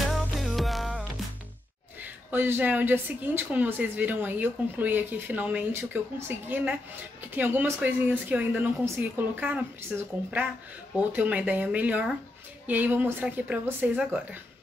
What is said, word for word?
Hoje já é o dia seguinte, como vocês viram aí, eu concluí aqui finalmente o que eu consegui, né? Porque tem algumas coisinhas que eu ainda não consegui colocar, mas preciso comprar ou ter uma ideia melhor. E aí vou mostrar aqui pra vocês agora.